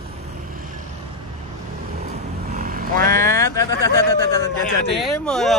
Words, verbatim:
Wow,